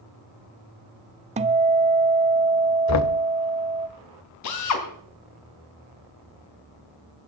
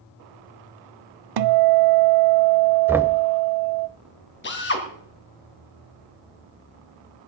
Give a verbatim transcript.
(no speech)